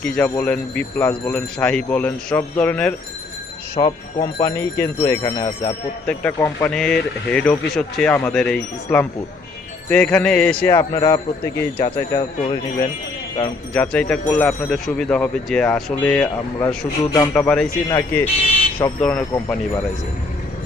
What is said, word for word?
কিজা বলেন, B plus বলেন, শাহি বলেন, সব ধরনের সব কোম্পানি কিন্তু এখানে আছে। আর প্রত্যেকটা কোম্পানির হেড অফিস হচ্ছে আমাদের এই ইসলামপুর। তো এখানে এসে আপনারা প্রত্যেকেই যাচাইটা করে নেবেন, কারণ যাচাইটা করলে আপনাদের সুবিধা হবে যে আসলে আমরা শুধু দামটা বাড়াইছি নাকি সব ধরনের কোম্পানি বাড়াইছে।